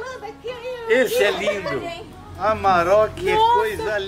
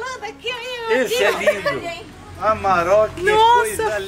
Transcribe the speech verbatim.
Aqui, esse é lindo. Amarok, que coisa linda.